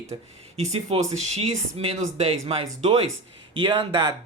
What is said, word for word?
E se fosse x menos dez mais dois, ia andar